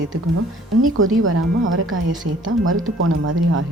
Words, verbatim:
சேர்த்துக்கணும். தண்ணி கொதி வராமல் அவரைக்காயை சேர்த்தா மறுத்து போன மாதிரி ஆகிடும்.